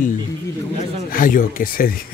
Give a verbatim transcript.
Ay, yo qué sé.